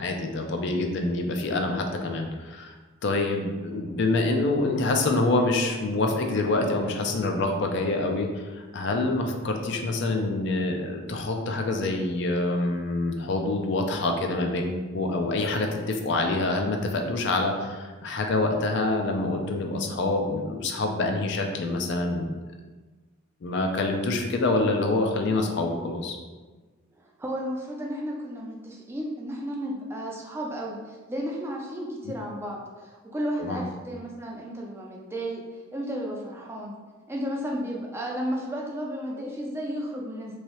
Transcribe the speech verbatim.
عادي ده طبيعي جدًا إن يبقى في ألم حتى كمان. طيب بما إنه أنتِ حاسة إن هو مش موافقِك دلوقتي أو مش حاسة إن الرغبة جاية أوي، هل ما فكرتيش مثلًا إن تحطّي حاجة زي آمم، حدود واضحة كده ما بينكم أو أي حاجة تتفقوا عليها؟ هل ما اتفقتوش على حاجة وقتها لمّا قُلتوا نبقى أصحاب، أصحاب بأنهي شكل مثلًا؟ ما اتكلمتوش في كده والّا اللي هو خلّينا أصحاب وخلاص؟ هو المفروض إن إحنا كنا متفقين إن إحنا نبقى صحاب أوي، لإن إحنا عارفين كتير عن بعض، وكل واحد طبعًا. عارف التاني مثلًا إمتى بيبقى متضايق، إمتى بيبقى فرحان، إمتى مثلًا بيبقى لمّا في الوقت اللي هو بيبقى متضايق فيه إزاي يخرج من الز